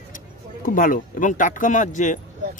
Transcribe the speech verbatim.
খুব ভালো এবং টাটকা মাছ যে